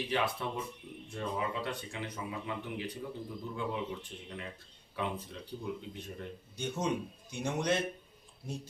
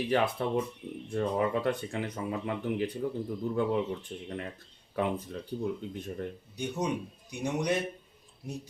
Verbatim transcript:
এই যে আস্থা ভোট যে হওয়ার কথা সেখানে সংবাদ মাধ্যম গেছিল কিন্তু দুর্ব্যবহার করছে সেখানে এক কাউন্সিলর, কি বল এই বিষয়টা? দেখুন, তৃণমূলের নীতি